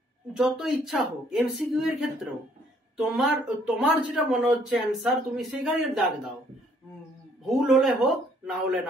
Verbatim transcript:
যত ইচ্ছা হোক, এমসিকিউ এর ক্ষেত্রেও তোমার তোমার যেটা মনে হচ্ছে অ্যান্সার তুমি সেখানে দাগ দাও, ভুল হলে হোক না হলে না।